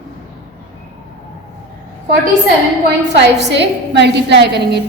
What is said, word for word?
forty seven point five से multiply करेंगे